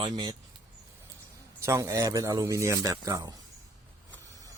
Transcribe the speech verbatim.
ร้อยเมตรช่องแอร์เป็นอลูมิเนียมแบบเก่า